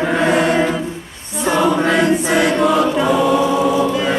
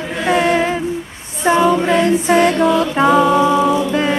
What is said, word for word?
Są ręce gotowe.